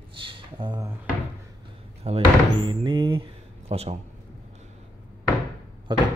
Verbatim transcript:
Uh, kalau yang ini kosong. Oke. Okay.